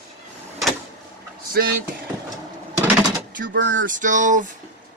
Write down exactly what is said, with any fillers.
sink, two burner stove,